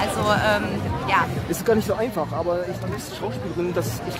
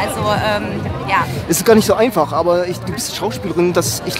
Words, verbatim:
Also, ähm, ja. Es ist gar nicht so einfach, aber ich, du bist Schauspielerin, das, ich